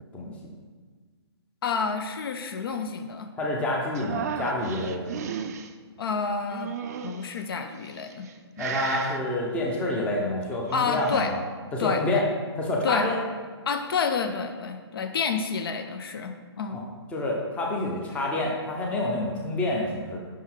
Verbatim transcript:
东西？啊，是实用性的。它是家具吗？家具一类的。呃，不是家具一类的。那它是电器一类的吗？需要通电啊？对，它需要通电，它需要插电。啊，对对对对对，电器类的是，嗯，就是它必须得插电，它还没有那种充电形式。